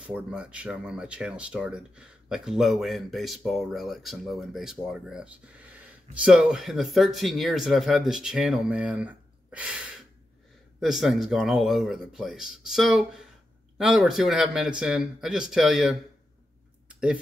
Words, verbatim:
Ford much um, when my channel started, like low-end baseball relics and low-end baseball autographs. So in the thirteen years that I've had this channel, man, this thing's gone all over the place. So now that we're two and a half minutes in, I just tell you,